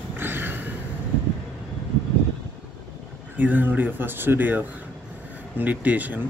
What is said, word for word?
இதனுடைய first day of meditation.